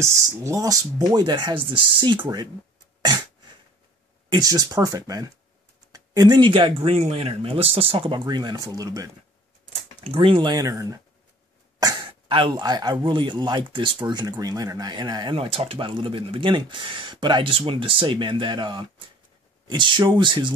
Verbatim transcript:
this lost boy that has the secret. It's just perfect, man. And then you got Green Lantern, man. Let's let's talk about Green Lantern for a little bit. Green Lantern. I, I, I really like this version of Green Lantern. I, and I, I know I talked about it a little bit in the beginning, but I just wanted to say, man, that uh, it shows his